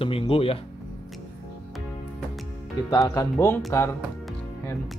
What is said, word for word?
seminggu ya. Kita akan bongkar handphone